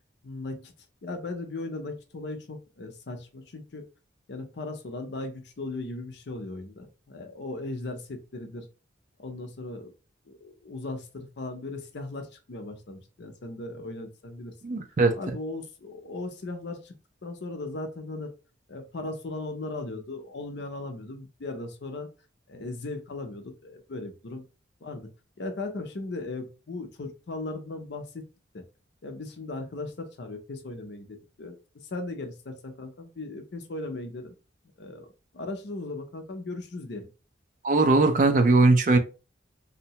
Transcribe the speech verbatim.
Nakit. Ya bence bir oyunda nakit olayı çok e, saçma. Çünkü yani parası olan daha güçlü oluyor gibi bir şey oluyor oyunda. E, o ejder setleridir. Ondan sonra e, uzastır falan böyle silahlar çıkmaya başlamıştı. Yani sen de oynadıysan bilirsin. Evet. Abi o, o silahlar çıktıktan sonra da zaten hani e, parası olan onları alıyordu. Olmayan alamıyordu. Bir yerden sonra e, zevk alamıyorduk. E, böyle bir durum vardı. Ya kankam şimdi e, bu çocuk kanallarından bahsettik de. Ya biz şimdi arkadaşlar çağırıyor. PES oynamaya gidelim diyor. Sen de gel istersen kankam. Bir PES oynamaya gidelim. Ee, araştırırız o zaman kankam. Görüşürüz diye. Olur olur kanka, bir oyun içi